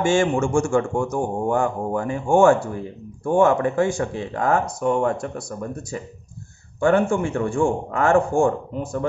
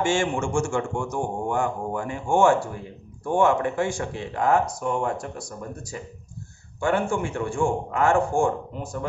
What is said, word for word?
બે મૂળભૂત ઘટકો તો હોવા હોવાને હોવા જોઈએ તો આપણે કહી શકીએ કે આ સહવાચક સંબંધ છે। પરંતુ મિત્રો જો આર ફોર હું સંબંધ